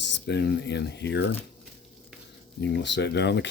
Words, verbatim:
spoon in here. You can set it down on the